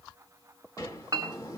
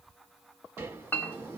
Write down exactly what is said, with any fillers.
(no speech)